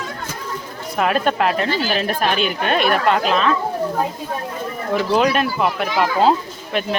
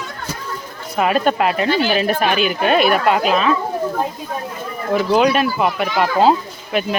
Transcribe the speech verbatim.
So அடுத்த pattern இந்த ரெண்டு சாரீ இருக்குது, இதை பார்க்கலாம். ஒரு கோல்டன் காப்பர் பார்ப்போம் வித்